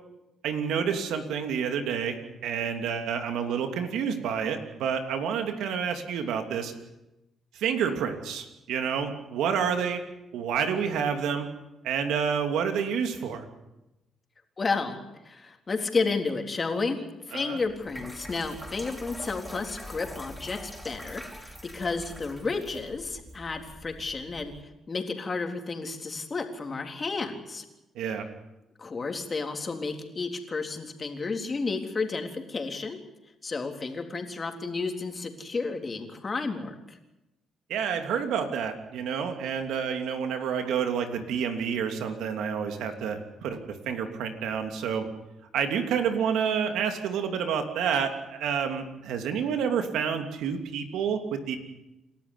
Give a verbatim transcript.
I noticed something the other day and uh, I'm a little confused by it, but I wanted to kind of ask you about this. Fingerprints, you know, what are they? Why do we have them? And uh, what are they used for? Well, let's get into it, shall we? Uh, Fingerprints. Now, fingerprints help us grip objects better because the ridges add friction and make it harder for things to slip from our hands. yeah. Of course, they also make each person's fingers unique for identification, so fingerprints are often used in security and crime work. Yeah, I've heard about that, you know, and uh, you know, whenever I go to like the D M V or something, I always have to put a fingerprint down. So I do kind of want to ask a little bit about that. Um, has anyone ever found two people with the